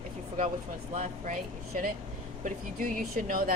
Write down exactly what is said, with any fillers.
If you forgot which one's left, right? You shouldn't. But if you do, you should know that